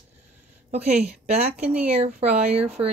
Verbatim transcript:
Okay, back in the air fryer for